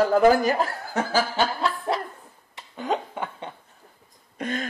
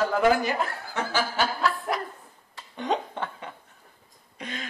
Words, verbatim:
Labaran ya.